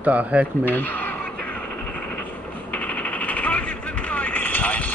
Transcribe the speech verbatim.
The heck, man?